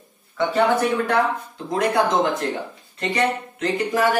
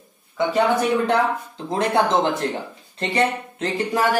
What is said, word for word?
क्या बचेगा बेटा, तो गुणे का दो बचेगा। ठीक है, तो ये कितना आ जाएगा